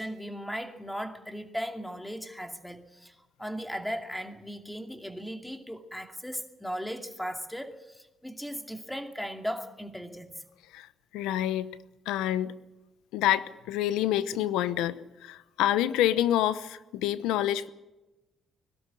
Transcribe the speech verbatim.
then we might not retain knowledge as well. On the other hand, we gain the ability to access knowledge faster, which is different kind of intelligence. Right. And that really makes me wonder, are we trading off deep knowledge